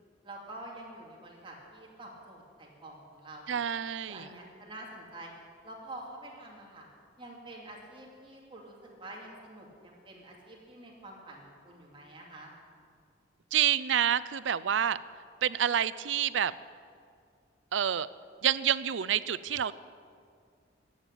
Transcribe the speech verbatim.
แล้วก็ยังอยู่ในบริษัทที่ตอบโจทย์ขายของของเราใชคืออั่ นเนี้ยก็น่าสนใจ แล้วพอเข้าไปทำอะค่ะ ยังเป็นอาชีพที่คุณรู้สึกว่ายังสนุก ยังเป็นอาชีพที่ในความฝันของคุณอยู่ไหมอะคะ? จริงนะ คือแบบว่าเป็นอะไรที่แบบ เอ่อ ยัง ยังอยู่ในจุดที่เรา